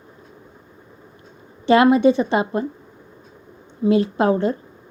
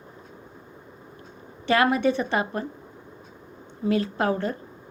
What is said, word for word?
त्यामध्येच आता आपण मिल्क पावडर